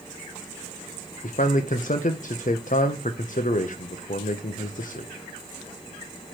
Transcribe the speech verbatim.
He finally consented to take time for consideration before making his decision.